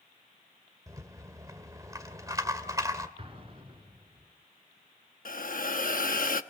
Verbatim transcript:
(no speech)